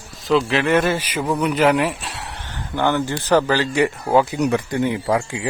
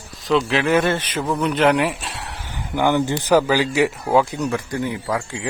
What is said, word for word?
So ಗೆಳೆಯರೇ, ಶುಭ ಮುಂಜಾನೆ. ನಾನು ದಿವಸ ಬೆಳಿಗ್ಗೆ ವಾಕಿಂಗ್ ಬರ್ತೀನಿ ಈ ಪಾರ್ಕಿಗೆ.